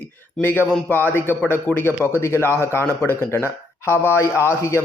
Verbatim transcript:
மிகவும் பாதிக்கப்படக்கூடிய பகுதிகளாக காணப்படுகின்றன. ஹவாய் ஆகிய